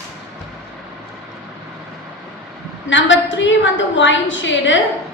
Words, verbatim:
Number three வந்து wine shade.